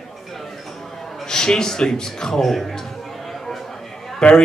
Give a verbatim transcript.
She sleeps cold. Bury